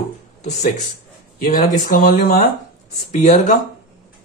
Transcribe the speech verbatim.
तो सिक्स। ये मेरा किसका वॉल्यूम आया, स्पीयर का।